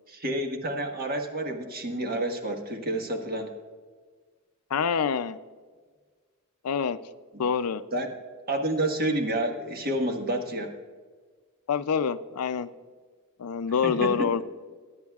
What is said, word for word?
Şey bir tane araç var ya, bu Çinli araç var Türkiye'de satılan. Ha, evet, doğru. Ben adını da söyleyeyim ya, şey olmasın, Dacia. Tabii tabii, aynen. Aynen, doğru doğru.